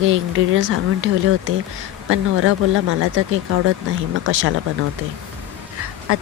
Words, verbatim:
हे इंग्रेडियंट्स आणून ठेवले होते, पण नवरा बोलला मला तर केक आवडत नाही, मग कशाला बनवते.